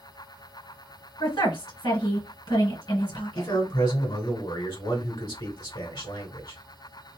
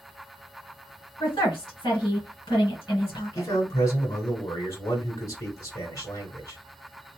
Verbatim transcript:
"For thirst," said he, putting it in his pocket. He found present among the warriors one who could speak the Spanish language.